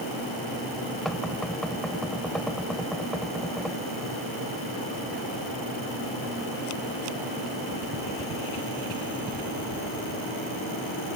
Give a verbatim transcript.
(no speech)